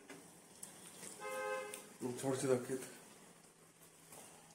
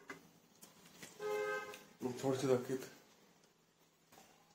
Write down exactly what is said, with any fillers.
छोडचे दाखवत